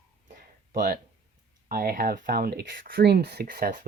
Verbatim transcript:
but I have found extreme success